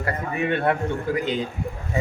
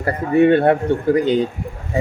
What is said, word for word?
Kasi they will have to create